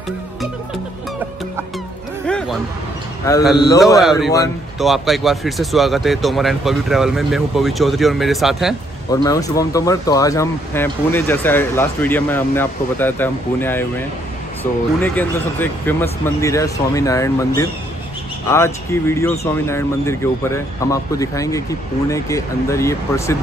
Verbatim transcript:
Hello everyone, तो आपका एक बार फिर से स्वागत है तोमर एंड पवी ट्रैवल में। मैं हूं पवी चौधरी और मेरे साथ हैं और मैं हूं शुभम तोमर। तो आज हम हैं पुणे। जैसे लास्ट वीडियो में हमने आपको बताया था हम पुणे आए हुए हैं। सो पुणे के अंदर सबसे एक फेमस मंदिर है स्वामीनारायण मंदिर। आज की वीडियो स्वामीनारायण मंदिर के ऊपर है। हम आपको दिखाएंगे कि पुणे के अंदर ये प्रसिद्ध